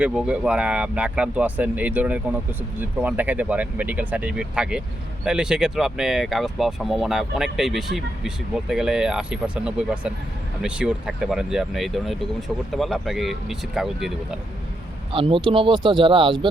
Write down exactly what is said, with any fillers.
ভোগে আক্রান্ত আছেন এই ধরনের কোনো কিছু যদি প্রমাণ দেখাতে পারেন, মেডিকেল সার্টিফিকেট থাকে, তাহলে সেক্ষেত্রে আপনি কাগজ পাওয়ার সম্ভাবনা অনেকটাই বেশি বেশি বলতে গেলে আশি পার্সেন্ট নব্বই পার্সেন্ট আপনি শিওর থাকতে পারেন যে আপনি এই ধরনের ডকুমেন্ট শো করতে পারলে আপনাকে নিশ্চিত কাগজ দিয়ে দেবো তারা। আর নতুন অবস্থা যারা আসবেন